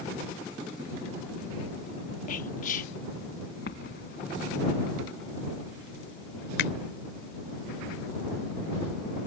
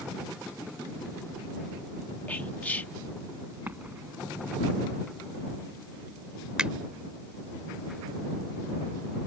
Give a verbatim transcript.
H.